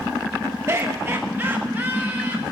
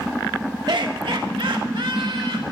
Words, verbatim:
(no speech)